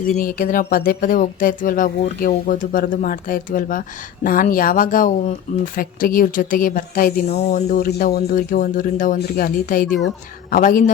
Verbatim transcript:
ಇದೀನಿ ಯಾಕೆಂದರೆ ನಾವು ಪದೇ ಪದೇ ಹೋಗ್ತಾ ಇರ್ತೀವಲ್ವ, ಊರಿಗೆ ಹೋಗೋದು ಬರೋದು ಮಾಡ್ತಾ ಇರ್ತೀವಲ್ವ. ನಾನು ಯಾವಾಗ ಫ್ಯಾಕ್ಟ್ರಿಗೆ ಇವ್ರ ಜೊತೆಗೆ ಬರ್ತಾ ಇದ್ದೀನೋ, ಒಂದು ಊರಿಂದ ಒಂದು ಊರಿಗೆ ಒಂದು ಊರಿಂದ ಒಂದೂರಿಗೆ ಅಲೀತಾ ಇದ್ದೀವೋ, ಆವಾಗಿಂದ